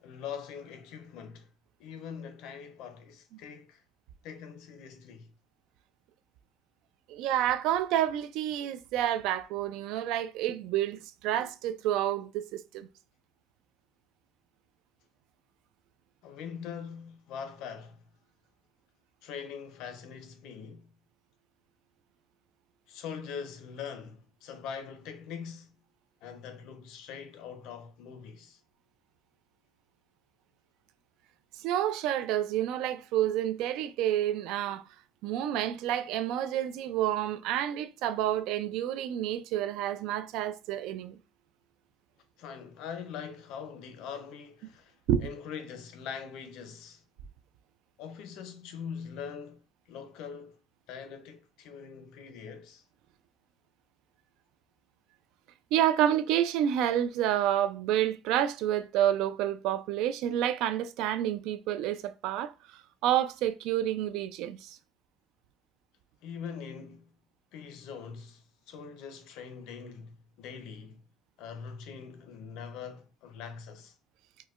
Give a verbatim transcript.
losing equipment, even a tiny part is take, taken seriously. Yeah, accountability is their backbone, you know, like it builds trust throughout the systems. Winter warfare training fascinates me. Soldiers learn survival techniques and that look straight out of movies. Snow shelters, you know, like frozen territory uh, movement, like emergency warm, and it's about enduring nature as much as the enemy. Fine. I like how the army encourages languages. Officers choose learn local dialectic during periods. Yeah, communication helps uh, build trust with the local population, like understanding people is a part of securing regions. Even in peace zones, soldiers train daily. daily. A routine never relaxes.